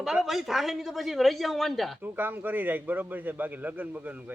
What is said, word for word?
બાપા પછી થાહે ની તો પછી રહી જાવ વાંઢા તું કામ કરી રાખ બરોબર છે બાકી લગન બગન